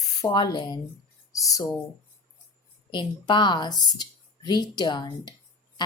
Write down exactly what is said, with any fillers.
fallen, so in past returned